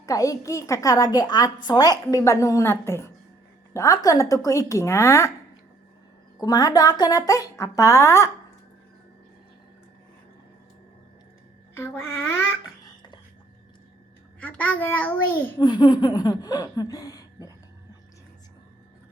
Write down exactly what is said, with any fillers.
Ka iki kakarage aclek di Bandung nate. Doakeun atuh ku iki nga. Kumaha doakeun teh? Apa? Apa? Apa gerak euy?